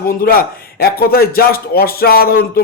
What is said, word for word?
বন্ধুরা এক কথায় জাস্ট অসাধারণ।